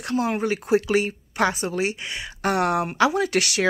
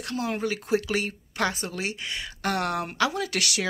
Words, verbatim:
come on really quickly, possibly. Um, I wanted to share